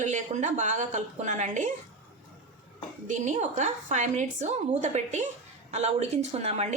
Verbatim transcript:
లేకుండా బాగా కలుపుకున్నానండి. దీన్ని ఒక ఫైవ్ మినిట్స్ మూత పెట్టి అలా ఉడికించుకుందామండి.